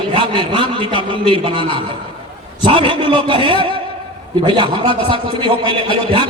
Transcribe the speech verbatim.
अयोध्या में राम जी का मंदिर बनाना है। सब हिंदू लोग कहे कि भैया हमारा दशा कुछ भी हो, पहले अयोध्या